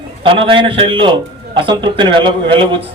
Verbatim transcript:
తనదైన శైలిలో అసంతృప్తిని వెళ్ళ వెళ్ళబుచ్చు